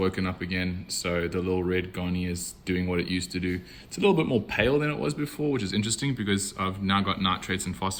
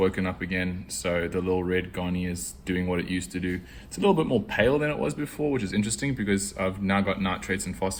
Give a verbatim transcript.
woken up again, so the little red Ghani is doing what it used to do. It's a little bit more pale than it was before, which is interesting because I've now got nitrates and phosphates